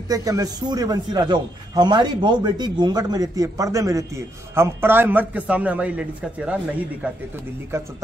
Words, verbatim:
कि मैं सूर्यवंशी राजा हूं। हमारी बहू बेटी घूंघट में रहती है, पर्दे में रहती है। हम पराए मर्द के सामने हमारी लेडीज का चेहरा नहीं दिखाते। तो दिल्ली का